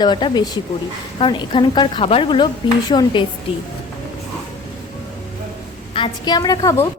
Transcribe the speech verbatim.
দেওয়াটা বেশি করি, কারণ এখানকার খাবারগুলো ভীষণ টেস্টি। আজকে আমরা খাবো